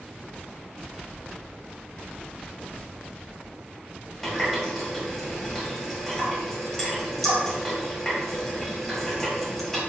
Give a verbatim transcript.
(no speech)